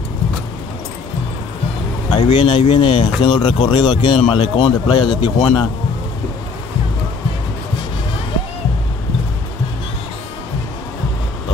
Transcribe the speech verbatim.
Ahí viene, ahí viene haciendo el recorrido aquí en el malecón de Playas de Tijuana.